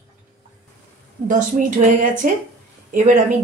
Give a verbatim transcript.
দশ মিনিট হয়ে গেছে, এবার আমি